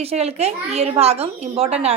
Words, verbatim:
പരീക്ഷകൾക്ക് ഈ ഒരു ഭാഗം ഇമ്പോർട്ടൻ്റ് ആണ്.